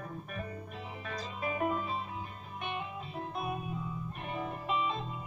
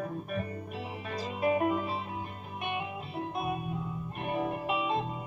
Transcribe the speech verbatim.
(no speech)